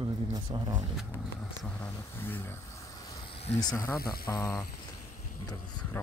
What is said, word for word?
Видно Саграду, Саграда фамилия. Не Саграда, а вот этот храм.